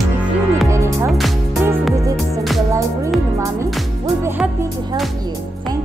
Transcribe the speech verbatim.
If you need any help, please visit Central Library Numami. We'll be happy to help you. Thank you.